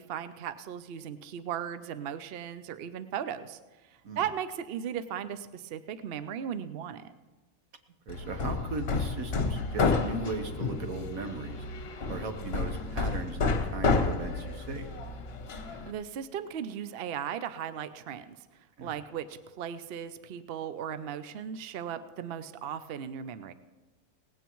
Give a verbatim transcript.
find capsules using keywords, emotions, or even photos. Mm. That makes it easy to find a specific memory when you want it. Okay, so how could the system suggest new ways to look at old memories or help you notice patterns in the kind of events you save? The system could use A I to highlight trends, like which places, people, or emotions show up the most often in your memory.